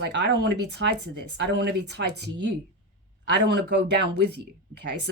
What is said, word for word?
Like, I don't want to be tied to this. I don't want to be tied to you. I don't want to go down with you, okay? So